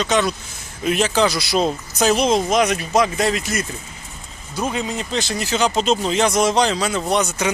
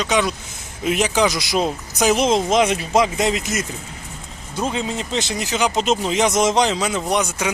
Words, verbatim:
Кажуть, я кажу, що цей ловел влазить в бак дев'ять літрів. Другий мені пише, ніфіга подобного, я заливаю, в мене влазить тринадцять.